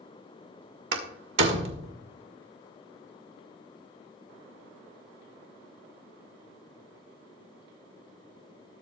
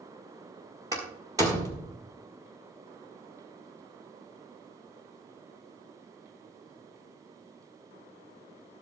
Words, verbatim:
(no speech)